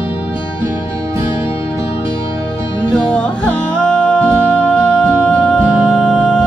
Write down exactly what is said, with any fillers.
đỏ